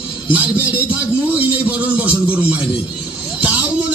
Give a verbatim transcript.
মারবে এটাই থাকবো ইনেই বরণ বর্ষণ করুন মায়েরে তাও